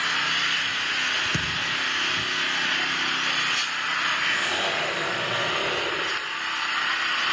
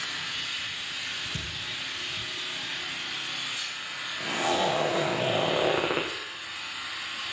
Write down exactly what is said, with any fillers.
(no speech)